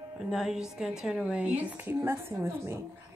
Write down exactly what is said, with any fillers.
And now you're just gonna turn away and just keep messing with me.